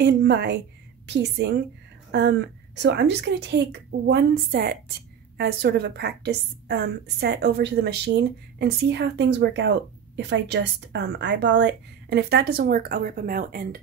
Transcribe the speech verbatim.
in my piecing. Um, so I'm just going to take one set as sort of a practice um, set over to the machine and see how things work out if I just um, eyeball it. And if that doesn't work, I'll rip them out and